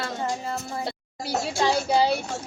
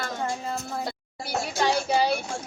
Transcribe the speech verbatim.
Sana naman. Video tayo guys.